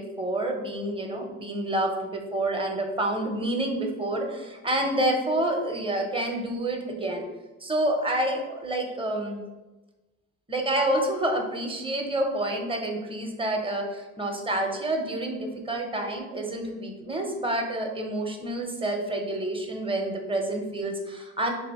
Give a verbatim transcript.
before, being, you know, being loved before, and uh, found meaning before, and therefore, yeah, can do it again. So I like um like I also appreciate your point that increase that uh, nostalgia during difficult time isn't weakness but uh, emotional self regulation when the present feels